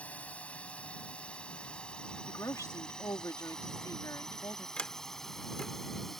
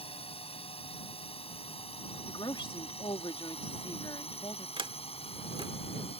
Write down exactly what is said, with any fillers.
The grocer seemed overjoyed to see her and told her